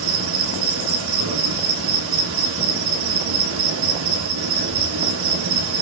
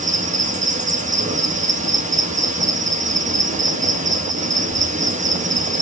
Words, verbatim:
(no speech)